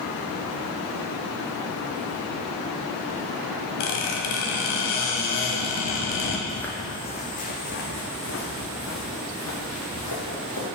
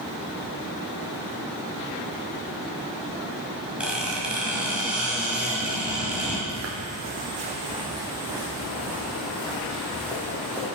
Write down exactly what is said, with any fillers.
(no speech)